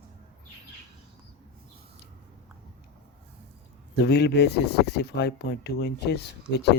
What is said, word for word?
The wheelbase is sixty-five point two inches, which